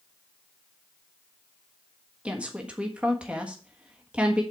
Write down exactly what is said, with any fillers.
against which we protest can be